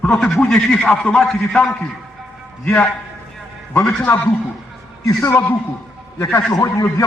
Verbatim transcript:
Проти будь-яких автоматів і танків є величина духу і сила духу, яка сьогодні об'єднує